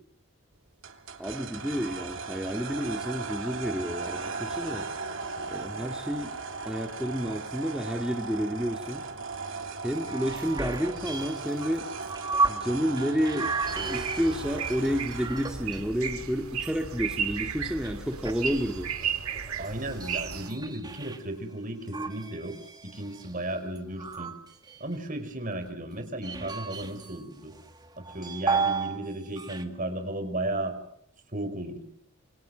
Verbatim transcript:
Abi bir de yani hayali bile insana huzur veriyor ya. Düşünsene. Yani her şey ayaklarının altında ve her yeri görebiliyorsun. Hem ulaşım derdin kalmaz hem de canın nereye istiyorsa oraya gidebilirsin yani. Oraya böyle uçarak gidiyorsun. Düşünsene yani çok havalı olurdu. Aynen ya, dediğim gibi bir kere trafik olayı kesinlikle yok. İkincisi bayağı özgürsün. Ama şöyle bir şey merak ediyorum. Mesela yukarıda hava nasıl olurdu? Atıyorum yerde yirmi dereceyken yukarıda hava bayağı soğuk olur.